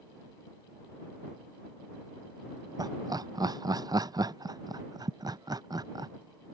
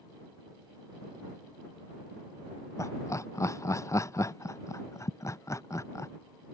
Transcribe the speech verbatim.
(no speech)